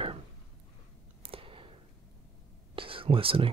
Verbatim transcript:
Just listening.